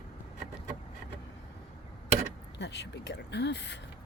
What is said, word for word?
That should be good enough.